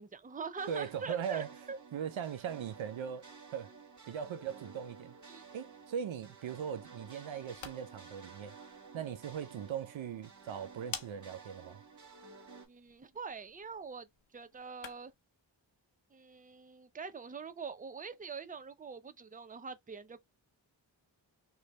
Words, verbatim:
讲话。对，总是那个，比如像像你可能就呃比较会比较主动一点。哎，所以你比如说我你今天在一个新的场合里面，那你是会主动去找不认识的人聊天的吗？嗯，会，因为我觉得，嗯，该怎么说？如果我我一直有一种，如果我不主动的话，别人就